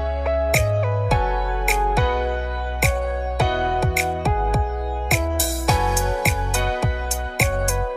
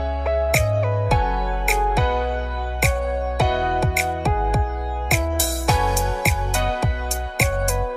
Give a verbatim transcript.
(no speech)